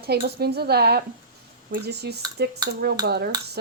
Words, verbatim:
tablespoons of that. We just use sticks of real butter. So